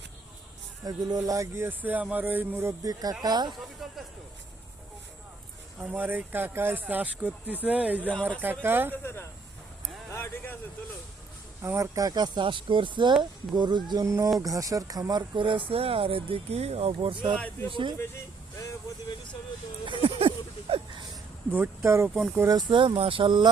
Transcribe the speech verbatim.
এগুলো লাগিয়েছে আমার ওই মুরব্বী কাকা। আমার এই কাকাই চাষ করতেছে। এই যে আমার কাকা, আমার কাকা চাষ করছে, গরুর জন্য ঘাসের খামার করেছে। আর এদিকে অবসর কৃষি ভুট্টা রোপণ করেছে, মাশাআল্লাহ।